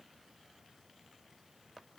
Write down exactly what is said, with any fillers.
(no speech)